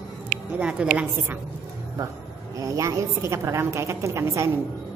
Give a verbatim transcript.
إذا نتولى لانج سيسان بو يعني إلسكي كبرنامج كاي كتل كمثال من